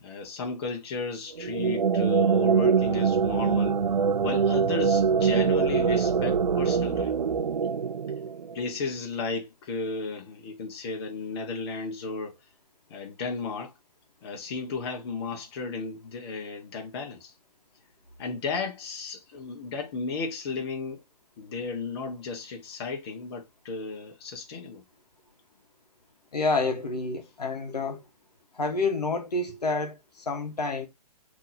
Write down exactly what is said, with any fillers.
Uh, some cultures treat uh, overworking as normal, while others genuinely respect personal time. Places like uh, you can say the Netherlands or uh, Denmark uh, seem to have mastered in the, uh, that balance, and that's um, that makes living there not just exciting but uh, sustainable. Yeah, I agree. And uh, have you noticed that sometime